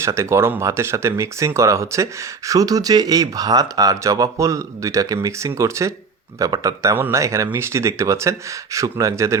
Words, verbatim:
সাথে গরম ভাতের সাথে মিক্সিং করা হচ্ছে। শুধু যে এই ভাত আর জবা ফুল দুইটাকে মিক্সিং করছে ব্যাপারটা তেমন না, এখানে মিষ্টি দেখতে পাচ্ছেন, শুকনো এক জাতের